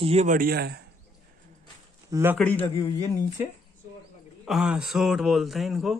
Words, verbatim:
ये बढ़िया है, लकड़ी लगी हुई है नीचे। हाँ सोट बोलते हैं इनको।